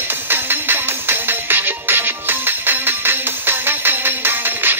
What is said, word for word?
(no speech)